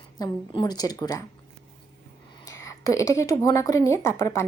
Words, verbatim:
মরিচের গুঁড়া। তো এটাকে একটু ভোনা করে নিয়ে তারপরে পানি